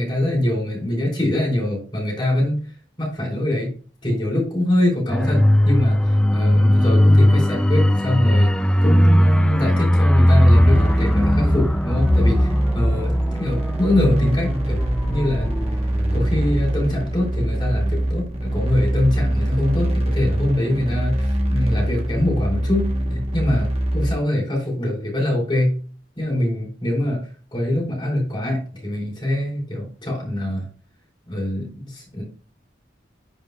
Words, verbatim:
Người ta rất là nhiều người mình đã chỉ rất là nhiều và người ta vẫn mắc phải lỗi đấy, thì nhiều lúc cũng hơi có cáu thật, nhưng mà, ờ, rồi cũng tìm cách giải quyết, xong rồi cũng, ơ, giải thích cho người ta là được để mà khắc phục, đúng không? Tại vì, ờ, kiểu, mỗi người một tính cách, kiểu như là, có khi tâm trạng tốt thì người ta làm việc tốt, có người tâm trạng người ta không tốt thì có thể là hôm đấy người ta, ừm, làm việc kém hiệu quả một chút, nhưng mà hôm sau có thể khắc phục được thì vẫn là ok. Nhưng mà mình nếu mà có những lúc mà áp lực quá ấy, thì mình sẽ, kiểu, chọn, ờ, ờ, s